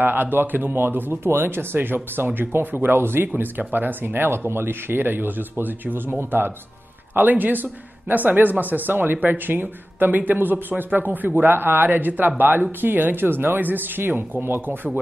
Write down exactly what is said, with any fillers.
a dock no modo flutuante, seja a opção de configurar os ícones que aparecem nela, como a lixeira e os dispositivos montados. Além disso, nessa mesma seção ali pertinho, também temos opções para configurar a área de trabalho que antes não existiam, como a configuração